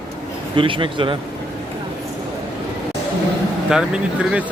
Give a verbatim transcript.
Görüşmek üzere. Termini trene